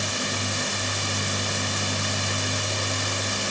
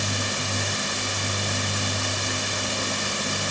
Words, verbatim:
(no speech)